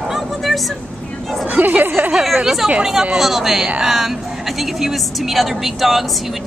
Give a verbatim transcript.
Oh, well, there's some he's there. He's opening kisses. up a little bit. Yeah. Um, I think if he was to meet other big dogs, he would